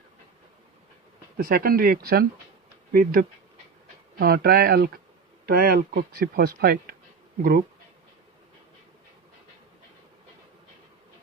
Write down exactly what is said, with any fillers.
The second reaction with the uh, trialk trialkoxyphosphate group